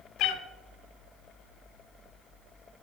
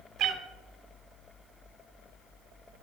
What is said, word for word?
(no speech)